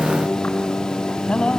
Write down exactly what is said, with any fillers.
Hello.